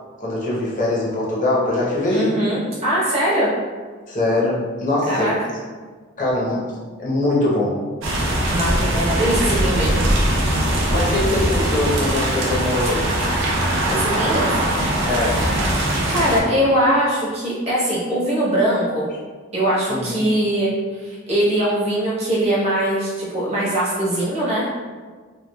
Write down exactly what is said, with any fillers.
quando eu tive férias em Portugal, que eu já tive aí. Uhum. Ah, sério? Sério. Nossa, Caraca. Cara, é muito bom. Cara, eu acho que, é assim, o vinho branco, eu acho Uhum. que ele é um vinho que ele é mais, tipo, mais ácidozinho, né?